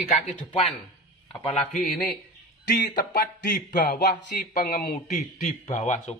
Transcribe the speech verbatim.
kaki depan, apalagi ini di tepat di bawah si pengemudi, di bawah sob.